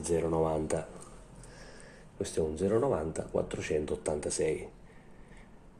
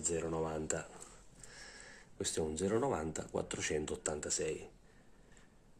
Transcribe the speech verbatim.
zero virgola novanta, questo è un zero virgola novanta quattrocentottantasei.